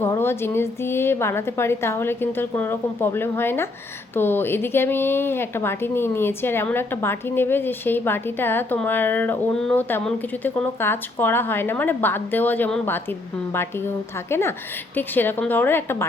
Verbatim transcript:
ঘরোয়া জিনিস দিয়ে বানাতে পারি তাহলে কিন্তু আর কোনো রকম প্রবলেম হয় না। তো এদিকে আমি একটা বাটি নিয়ে নিয়েছি, আর এমন একটা বাটি নেবে যে সেই বাটিটা তোমার অন্য তেমন কিছুতে কোনো কাজ করা হয় না, মানে বাদ দেওয়া যেমন বাতি বাটি থাকে না, ঠিক সেরকম ধরনের একটা